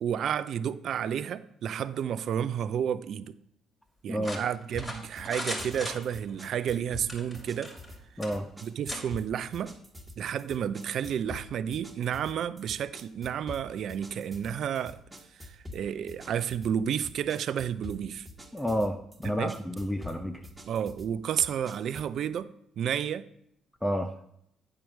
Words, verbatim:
وقعد يدق عليها لحد ما فرمها هو بايده. يعني اه. قعد جاب حاجة كده شبه الحاجة ليها سنون كده، اه. بتفرم اللحمة لحد ما بتخلي اللحمة دي ناعمة بشكل ناعمة، يعني كأنها آه، عارف البلوبيف كده، شبه البلوبيف. اه انا تمام. بعشق البلوبيف على فكره. اه وكسر عليها بيضة نية اه.